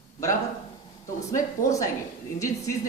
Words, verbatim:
बराबर, तो उसमें पोर्स आएंगे, इंजन सीज